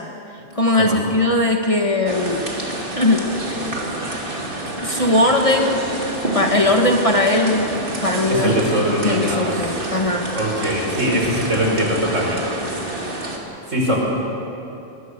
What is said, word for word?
como en el sentido de que su orden, el orden para él, para mí es el desorden. Ajá. Ok, sí, eso sí te lo entiendo totalmente. Sí, son.